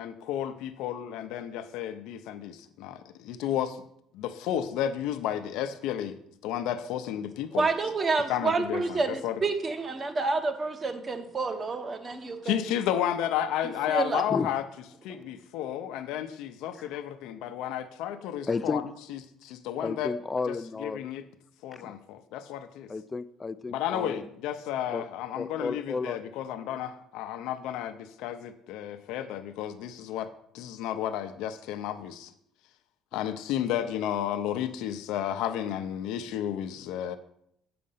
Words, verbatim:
and call people and then just say this and this. Now, it was the force that used by the S P L A, the one that forcing the people. Why don't we have one person speaking and then the other person can follow and then you can... She, she's the one that I, I, I allow her to speak before and then she exhausted everything. But when I try to respond, she's, she's the one I that just giving it force and force. That's what it is. I think, I think. But anyway, just uh, I'm, I'm going to leave it there because I'm gonna, I'm not going to discuss it uh, further because this is what, this is not what I just came up with. And it seemed that, you know, Lorit is uh, having an issue with uh,